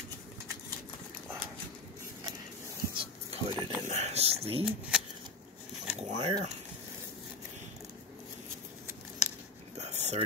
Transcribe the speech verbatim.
Let's put it in the sleeve. Meguiar.